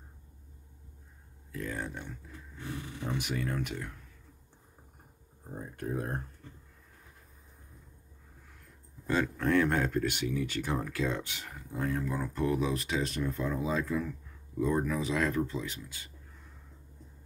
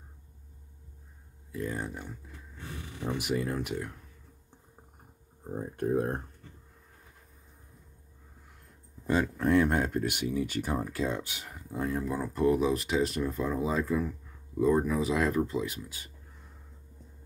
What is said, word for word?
Yeah, I know. I'm seeing them too. Right through there. But I am happy to see Nichicon caps. I am going to pull those, test them if I don't like them. Lord knows I have replacements.